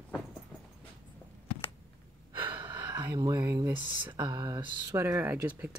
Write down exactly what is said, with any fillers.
I am wearing this uh, sweater I just picked